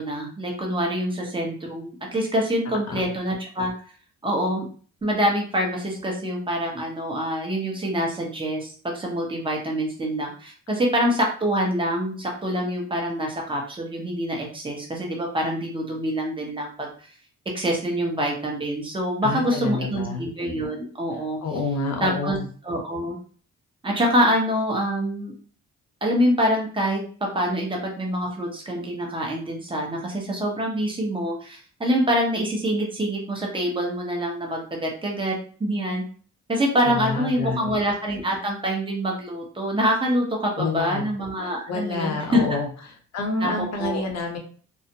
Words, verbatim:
Na, like kunwari yung sa Sentrum, at least kasi yun Oo. kumpleto na tsaka oo, madaming pharmacist kasi yung parang ano, ah, yun yung sina-suggest 'pag sa multivitamins din lang. Kasi parang saktuhan lang, sakto lang yung parang nasa capsule, yung hindi na excess. Kasi 'di ba parang dinudumi lang din lang 'pag excess din yung vitamins. So baka Ah, gusto mong talaga ba? i-consider yun, oo. Oo nga, Tapos oo. oo, at saka ano, um, alam mo yung parang kahit papaano, eh, dapat may mga fruits kang kinakain din sana kasi sa sobrang busy mo, alam mo yung parang naisisingit-singit mo sa table mo na lang na magkagat-kagat, 'yan. Kasi parang ano, eh, mukhang Sabagay. wala ka rin atang time din magluto. Nakakaluto ka pa ba Wala. ng mga alam mo yun? Wala, oo. Ang ang Naku po. tanghalian namin